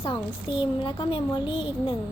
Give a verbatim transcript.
สองซิมแล้วก็เมมโมรี่อีกหนึ่ง